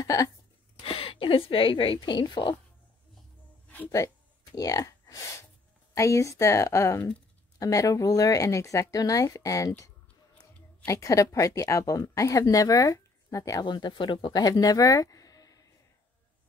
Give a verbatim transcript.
It was very, very painful. But yeah, I used the um, a metal ruler and X-Acto knife, and I cut apart the album. I have never, not the album, the photo book. I have never